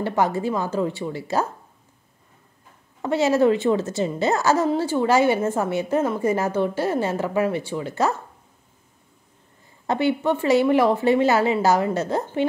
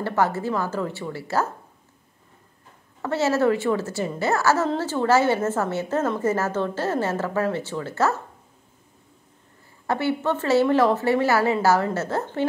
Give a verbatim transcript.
അതിൻ്റെ പകുതി മാത്രം ഒഴിച്ചു കൊടുക്കുക. അപ്പോൾ ഞാനത് ഒഴിച്ചു കൊടുത്തിട്ടുണ്ട്. അതൊന്ന് ചൂടായി വരുന്ന സമയത്ത് നമുക്ക് ഇതിനകത്തോട്ട് നേന്ത്രപ്പഴം വെച്ച് കൊടുക്കാം. അപ്പോൾ ഇപ്പോൾ ഫ്ലെയിം ലോ ഫ്ലെയിമിലാണ് ഉണ്ടാവേണ്ടത്. പിന്നെ